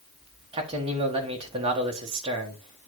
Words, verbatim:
Captain Nemo led me to the Nautilus's stern,